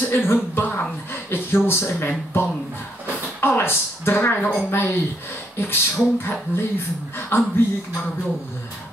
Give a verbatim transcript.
in hun baan, ik hield ze in mijn ban. Alles draaide om mij, ik schonk het leven aan wie ik maar wilde.